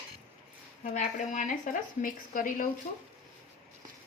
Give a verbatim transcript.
હવે આપણે હું આને સરસ મિક્સ કરી લઉં છું।